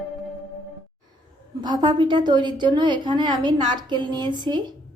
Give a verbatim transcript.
ভাপা পিঠা তৈরির জন্য এখানে আমি নারকেল নিয়েছি,